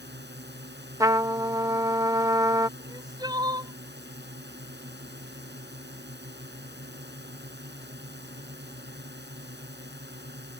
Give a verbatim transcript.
(no speech)